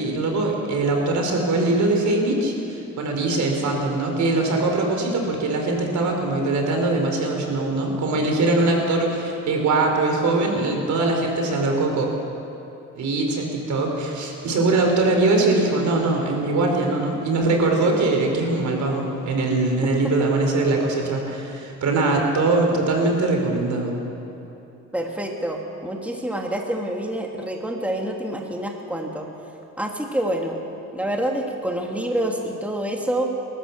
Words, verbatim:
Y luego la autora sacó el libro de Haymitch, bueno, dice el fandom, ¿no? Que lo sacó a propósito porque la gente estaba como idolatrando demasiado a Snow, ¿no? Como eligieron un actor eh, guapo y joven, toda la gente se alocó con tweets en TikTok. Y seguro la autora vio eso y dijo, no, no, en mi guardia no, no. Y nos recordó que, que es un malvado en el, en el libro de Amanecer en la cosecha. Pero nada, todo totalmente recomendado. Perfecto, muchísimas gracias, me vine recontra y no te imaginas cuánto. Así que bueno, la verdad es que con los libros y todo eso